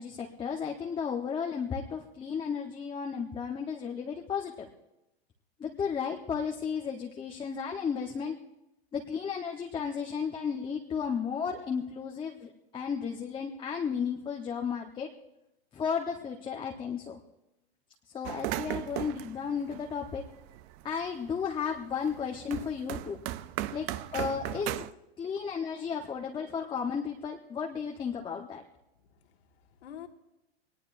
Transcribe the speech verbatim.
sectors, I think the overall impact of clean energy on employment is really very positive. With the right policies, education and investment, the clean energy transition can lead to a more inclusive and resilient and meaningful job market for the future, I think so. So as we are going deep down into the topic, I do have one question for you too. Like, uh, is clean energy affordable for common people? What do you think about that? Uh,